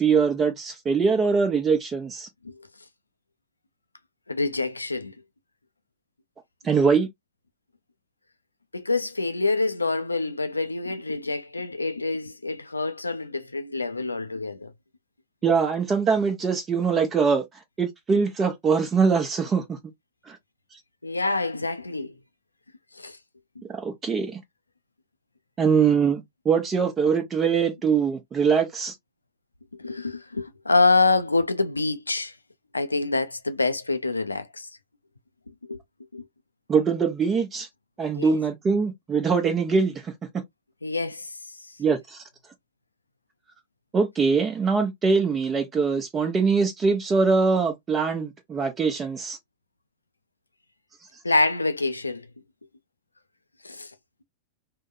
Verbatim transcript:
Fear that's failure or a rejections. Rejection. And why? Because failure is normal, but when you get rejected, it is it hurts on a different level altogether. Yeah, and sometimes it just you know like uh, it feels uh, personal also. Yeah, exactly. Yeah, okay. And what's your favorite way to relax? Uh, go to the beach. I think that's the best way to relax. Go to the beach and do Yes. nothing without any guilt. Yes. Yes. Okay, now tell me, like uh, spontaneous trips or uh, planned vacations? Planned vacation.